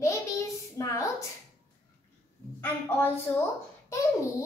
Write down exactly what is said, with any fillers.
baby's mouth? And also tell me